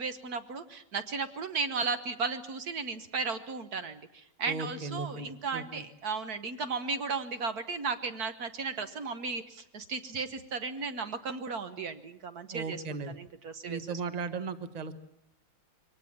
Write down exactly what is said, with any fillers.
వేసుకున్నప్పుడు, నచ్చినప్పుడు నేను అలా తి వాళ్ళని చూసి నేను ఇన్‌స్పైర్ అవుతూ ఉంటానండి. And okay. Also okay. ఇంకా అంటే హుహు. అవునండి. ఇంకా మమ్మీ గూడా ఉంది కాబట్టి నాకే నాకు నచ్చిన డ్రెస్ మమ్మీ స్టిచ్ చేసిస్తారని నేను నమ్మకం గూడా ఉంది అండి. ఇంకా మంచిగా ఓకే అండి. చేసుకుంటాను ఇంక డ్రెస్ మీతో వేసేసుకుంటే. మాట్లాడడం నాకు చాలా